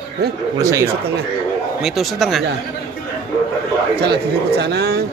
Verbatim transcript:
Eh? Mulai saya. Meter setengah. Ya. Jalan diliput sana.